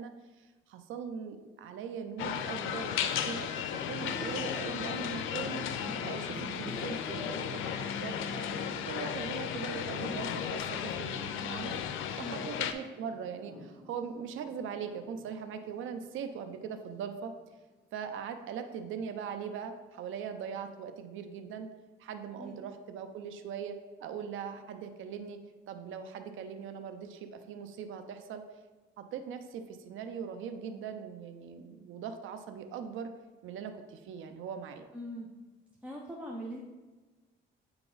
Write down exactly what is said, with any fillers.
حصل عليا نوع مرة، يعني هو مش هكذب عليكي اكون صريحة معاكي، وانا نسيته قبل كده في الضلفة، فقعدت قلبت الدنيا بقى عليه بقى حواليا، ضيعت وقت كبير جدا لحد ما قمت رحت بقى كل شويه اقول لا حد يكلمني، طب لو حد كلمني وانا ما رضيتش يبقى في مصيبه هتحصل. حطيت نفسي في سيناريو رهيب جدا يعني، وضغط عصبي اكبر من اللي انا كنت فيه يعني هو معايا. امم انا طبعا من اللي